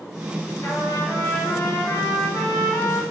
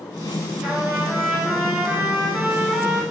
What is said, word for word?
(no speech)